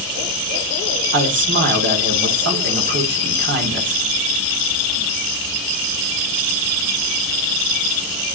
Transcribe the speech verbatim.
I smiled at him with something approaching kindness.